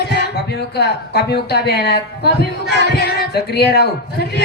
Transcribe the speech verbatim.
Copy मुक्त copy मुक्त अभियानात कॉपी मुक्त अभियानात सक्रिय राहू.